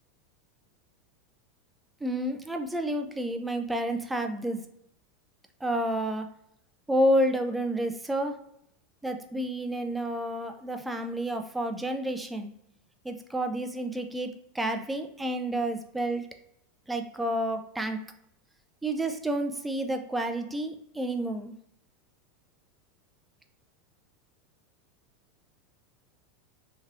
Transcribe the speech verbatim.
Mm, absolutely. My parents have this uh, old wooden dresser that's been in uh, the family of for generation. It's got this intricate carving and uh, is built like a tank. You just don't see the quality anymore.